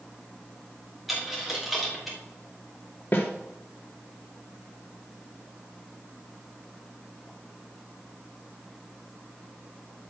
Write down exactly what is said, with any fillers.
(no speech)